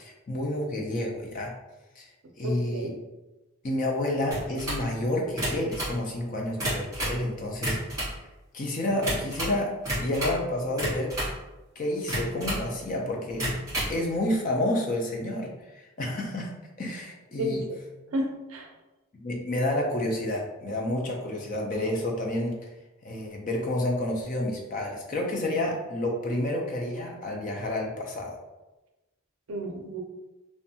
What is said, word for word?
muy mujeriego, ¿ya? Okey. Y y mi abuela es mayor que él, es como cinco años mayor que él, entonces quisiera quisiera viajar al pasado y ver qué hizo, cómo lo hacía, porque es muy famoso el señor. Y Sí. me me da la curiosidad, me da mucha curiosidad ver eso, también, eh, ver cómo se han conocido mis padres. Creo que sería lo primero que haría al viajar al pasado. Ujú.